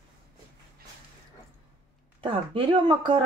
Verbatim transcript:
Так, берем макароны.